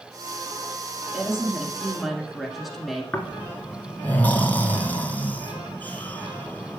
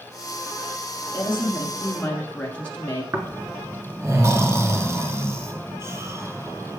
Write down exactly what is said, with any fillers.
Edison had a few minor corrections to make.